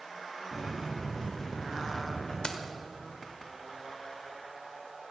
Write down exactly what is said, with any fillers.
(no speech)